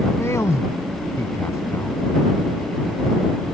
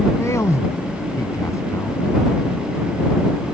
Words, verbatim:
failing, he gasped out.